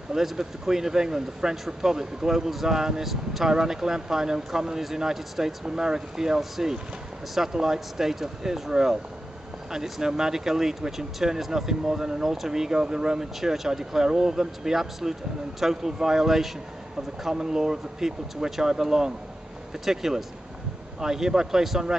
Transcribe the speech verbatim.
Elizabeth, the Queen of England, the French Republic, the global Zionist tyrannical empire known commonly as the United States of America, P L C, a satellite state of Israel, and its nomadic elite, which in turn is nothing more than an alter ego of the Roman Church, I declare all of them to be absolute and in total violation of the common law of the people to which I belong. Particulars. I hereby place on record